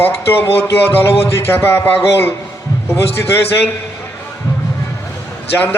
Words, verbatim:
ভক্ত মতুয়া দলপতি খেপা পাগল উপস্থিত হয়েছেন।